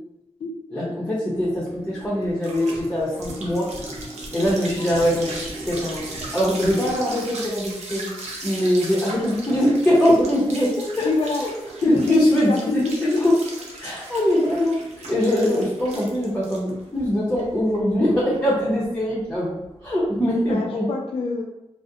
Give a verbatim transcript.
Là, en fait, c'était, ça se comptait, je crois que j'avais été à cinq mois. Et là, je me suis dit, ah ouais, c'est bon. Alors, je ne devais pas avoir arrêté de la difficulté. Mais j'ai arrêté de tous les calendriers. Je me disais, c'est trop. Ah, mais vraiment. Et je, je pense en plus, je passe un peu plus de temps aujourd'hui à regarder des séries qu'avant. Mais je crois que.